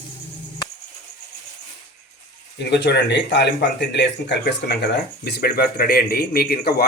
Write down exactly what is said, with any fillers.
ఇదిగో చూడండి తాలింపు అంతా ఇందులో వేసుకుని కలిపేసుకున్నాం కదా. బిసిబెల్లిబాత్ రెడీ అండి. మీకు ఇంకా